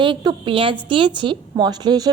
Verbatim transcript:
একটু পেঁয়াজ দিয়েছি মশলা হিসেবে